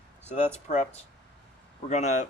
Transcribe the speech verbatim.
So that's prepped. We're going to